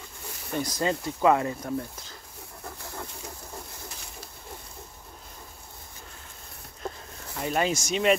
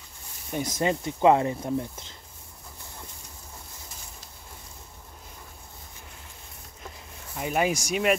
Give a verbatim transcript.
Tem cento e quarenta metros. Aí lá em cima é